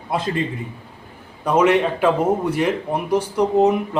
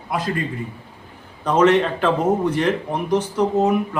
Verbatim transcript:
আশি ডিগ্রি। তাহলে একটা বহুভুজের অন্তস্থ কোণ